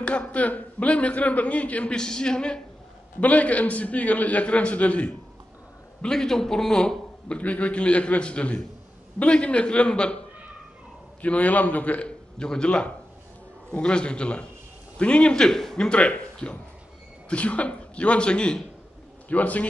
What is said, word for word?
kata belai mikran bangi ke M P C C hane belai ke N C P kan le yakran sedalhi belai ke jong porno berkiwi kin le yakran sedalhi belai ke yakran bat kino yalam jong ke jong ke jela kongres jong jela tinggi ngimtip ngimtre kion kiwan kiwan sangi kiwan sangi